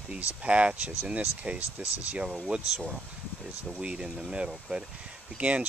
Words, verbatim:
these patches. In this case, this is yellow wood sorrel, is the weed in the middle. But again,